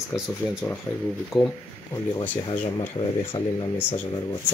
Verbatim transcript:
سفيان ترحب بكم، واللي بغى شي حاجه مرحبا به، خلي لنا ميساج على الواتساب.